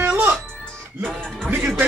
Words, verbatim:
Man, look. Look niggas, they